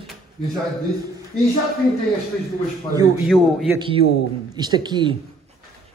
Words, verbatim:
E já disse. E já tentei as três duas paredes. E, o, e, o, e aqui o... Isto aqui...